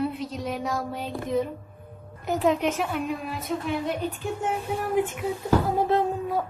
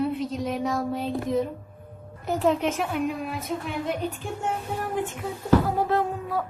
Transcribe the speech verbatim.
Fikirlerini almaya gidiyorum. Evet arkadaşlar, annem çok beğendi. Etiketler falan da çıkarttım ama ben bununla